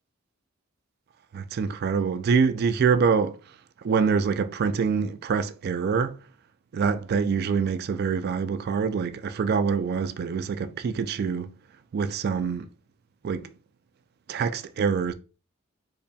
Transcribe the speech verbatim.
That's incredible. Do you do you hear about when there's like a printing press error? That that usually makes a very valuable card. Like I forgot what it was, but it was like a Pikachu with some like text errors.